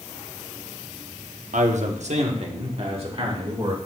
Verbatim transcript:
I was of the same opinion, as apparently were